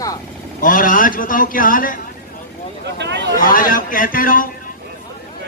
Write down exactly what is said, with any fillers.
और आज बताओ क्या हाल है। आज आप कहते रहो